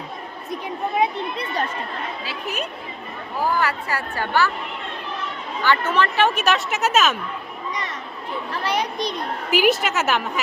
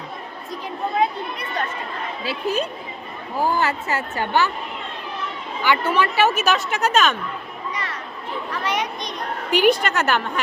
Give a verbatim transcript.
Chicken pakora তিন piece দশ টাকা। দেখি, ও আচ্ছা আচ্ছা, বাহ। আর তোমারটাও কি দশ টাকা দাম? না, আমার তিরিশ টাকা দাম। হ্যাঁ।